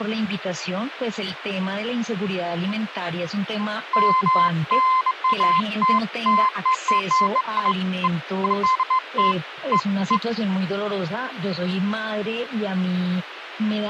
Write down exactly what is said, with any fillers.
por la invitación. Pues el tema de la inseguridad alimentaria es un tema preocupante, que la gente no tenga acceso a alimentos eh, es una situación muy dolorosa. Yo soy madre y a mí me da